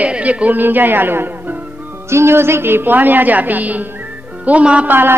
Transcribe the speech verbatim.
အဖြစ်ကိုမြင်ကြရလို့ကြီးညိုစိတ်တွေပွားများကြပြီးကိုမပါလာ